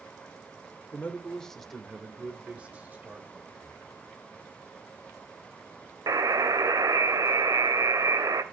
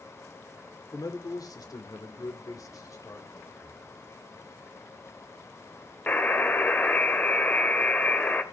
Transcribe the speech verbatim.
The medical assistant had a good basis to start with.